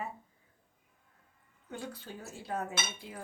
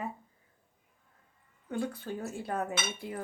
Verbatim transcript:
ılık suyu ilave ediyorum.